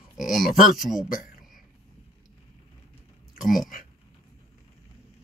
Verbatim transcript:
on a virtual battle. Come on, man.